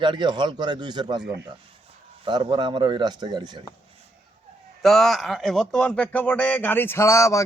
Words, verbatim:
গাড়িকে হল্ট করাই দুই চার পাঁচ ঘন্টা, তারপরে আমরা ওই রাস্তায় গাড়ি ছাড়ি। তা বর্তমান প্রেক্ষাপটে গাড়ি ছাড়া বা